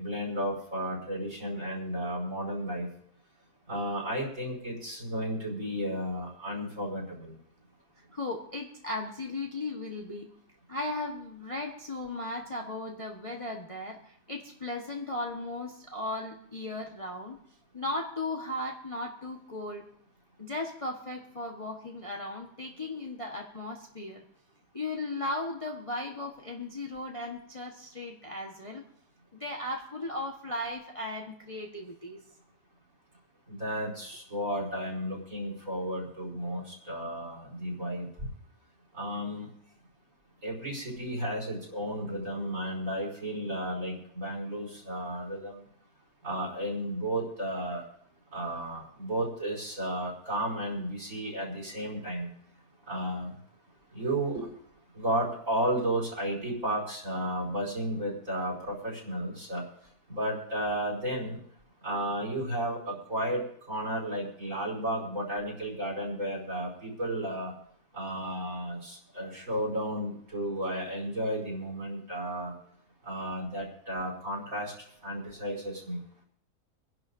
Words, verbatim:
blend of uh, tradition and uh, modern life. Uh, I think it's going to be uh, unforgettable. Oh, it absolutely will be. I have read so much about the weather there. It's pleasant almost all year round. Not too hot, not too cold. Just perfect for walking around, taking in the atmosphere. You'll love the vibe of M G Road and Church Street as well. They are full of life and creativities. That's what I'm looking forward to most, uh, the vibe. Um, every city has its own rhythm, and I feel uh, like Bangalore's uh, rhythm uh, in both uh, uh, both is uh, calm and busy at the same time. Uh, you got all those I T parks uh, buzzing with uh, professionals, uh, but uh, then uh, you have a quiet corner like Lal Bagh Botanical Garden where uh, people uh, uh, s- uh, show down to uh, enjoy the moment. Uh, uh, that uh, contrast fantasizes me.